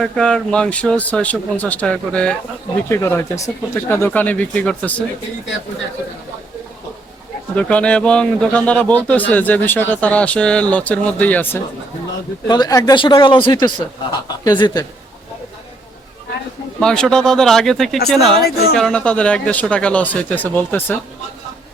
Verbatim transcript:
টাকার মাংস ছয়শো পঞ্চাশ টাকা করে বিক্রি করা হইতেছে, প্রত্যেকটা দোকানে বিক্রি করতেছে দোকানে, এবং দোকানদাররা বলতেছে যে বিষয়টা তারা আসলে লচের মধ্যেই আছে। এক দেড়শো টাকা লস হইতেছে কেজিতে। মাংসটা তাদের আগে থেকে কেনা, এই কারণে তাদের এক দেড়শো টাকা লস হইতেছে বলতেছে।